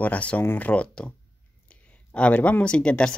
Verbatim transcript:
corazón roto. A ver, vamos a intentar